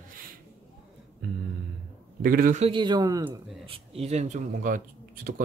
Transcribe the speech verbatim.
음. 근데 그래도 흙이 좀 네. 이젠 좀 뭔가 주도권